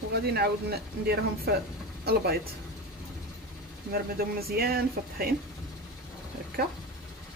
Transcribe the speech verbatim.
وغادي نعاود نديرهم في البيض، نرمدهم مزيان في الطحين هكا